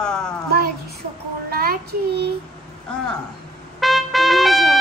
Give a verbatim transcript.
Barra de chocolate. Ah.